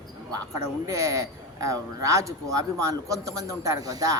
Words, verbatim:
అక్కడ ఉండే రాజుకు అభిమానులు కొంతమంది ఉంటారు కదా,